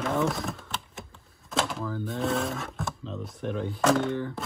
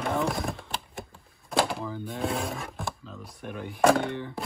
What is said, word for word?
out. More in there. Another set right here.